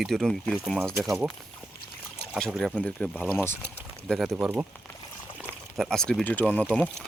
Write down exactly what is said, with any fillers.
দ্বিতীয় টঙ্গি কীরকম মাছ দেখাবো, আশা করি আপনাদেরকে ভালো মাছ দেখাতে পারবো। তার আজকের ভিডিওটি অন্যতম।